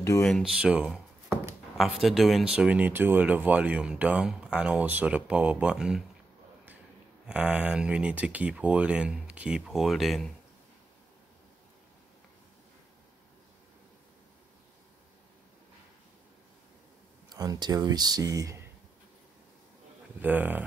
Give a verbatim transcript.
Doing so. After doing so, we need to hold the volume down and also the power button. And we need to keep holding, keep holding. Until we see the